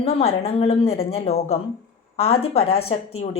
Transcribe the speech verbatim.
ജന്മമരണങ്ങളും നിറഞ്ഞ ലോകം ആദി പരാശക്തിയുടെ